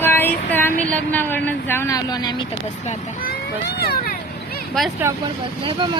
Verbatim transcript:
गाईस तर आम्ही लग्नावरच जाऊन आलो आणि आम्ही तर बसलो आता बस स्टॉप बस स्टॉपवर बसलोय. पण